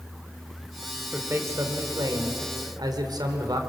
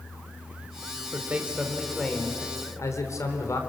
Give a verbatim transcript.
Her face suddenly flamed, as if some divine